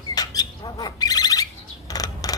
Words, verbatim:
(no speech)